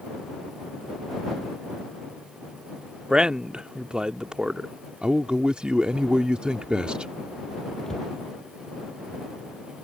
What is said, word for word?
"Friend," replied the porter. "I will go with you anywhere you think best."